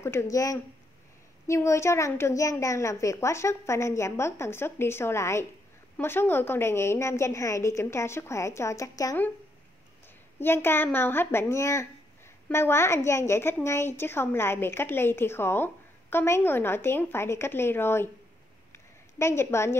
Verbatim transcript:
của Trường Giang. Nhiều người cho rằng Trường Giang đang làm việc quá sức và nên giảm bớt tần suất đi show lại. Một số người còn đề nghị nam danh hài đi kiểm tra sức khỏe cho chắc chắn. Giang ca mau hết bệnh nha. May quá anh Giang giải thích ngay chứ không lại bị cách ly thì khổ. Có mấy người nổi tiếng phải đi cách ly rồi. Đang dịch bệnh như